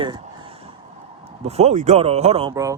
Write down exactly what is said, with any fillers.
Before we go though, hold on, bro.